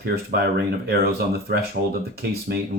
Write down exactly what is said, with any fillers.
pierced by a rain of arrows on the threshold of the casemate in